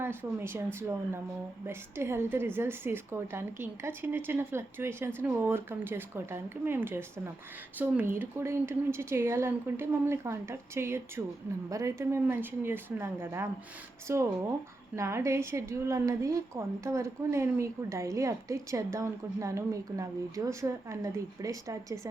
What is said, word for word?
ట్రాన్స్ఫర్మేషన్స్లో ఉన్నాము. Best health results తీసుకోవటానికి, ఇంకా చిన్న చిన్న ఫ్లక్చువేషన్స్ని ఓవర్కమ్ చేసుకోవటానికి మేము చేస్తున్నాం. సో మీరు కూడా ఇంటి నుంచి చేయాలనుకుంటే మమ్మల్ని కాంటాక్ట్ చేయొచ్చు. నెంబర్ అయితే మేము మెన్షన్ చేస్తున్నాం కదా. సో నా డే షెడ్యూల్ అన్నది కొంతవరకు నేను మీకు డైలీ అప్డేట్ చేద్దాం అనుకుంటున్నాను. మీకు నా వీడియోస్ అన్నది ఇప్పుడే స్టార్ట్ చేశాను.